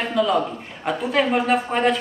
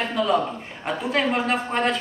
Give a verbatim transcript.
technologii. A tutaj można wkładać